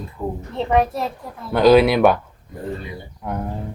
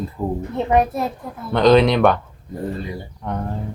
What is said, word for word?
ผูเฮ็ดไปแจกเท่าไหร่มาเอิ้นนี่บ่มาเอิ้นนี่แหละอ่า